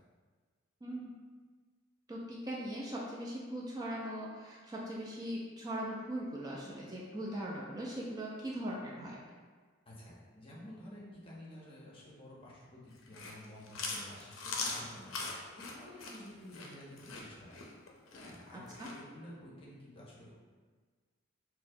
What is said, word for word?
হুম। তো টিকা নিয়ে সবচেয়ে বেশি ভুল ছড়ানো সবচেয়ে বেশি ছড়ানো ভুলগুলো আসলে যে ভুল ধারণাগুলো সেগুলো কি ধরনের হয়? আচ্ছা, যেমন ধরেন টিকা নিলে আস আসলে বড় পার্শ্ব প্রতিক্রিয়া যেমন বদহজম বা শ্বাসকষ্টের সম্ভাবনা, এই ধরনের গুজব কিন্তু দেখা যায় যে খুব বেশি ছড়ায়। হ্যাঁ? আর আচ্ছা। এগুলোর বৈজ্ঞানিক কিন্তু আসলে